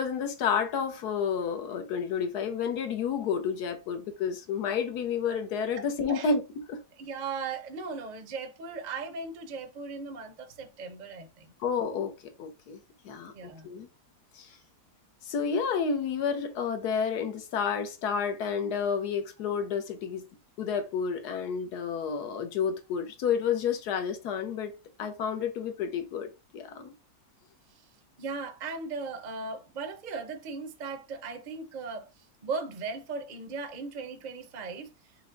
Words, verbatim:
in the start of uh, twenty twenty-five. When did you go to Jaipur? Because might be we were there at the same time. Yeah, no, no. Jaipur, I went to Jaipur in the month of September, I think. Oh, okay, okay. Yeah, Yeah. okay. So yeah, we were uh, there in the start, start, and uh, we explored the cities Udaipur and uh, Jodhpur. So it was just Rajasthan, but I found it to be pretty good. Yeah. Yeah, and uh, uh, one of the other things that I think uh, worked well for India in twenty twenty-five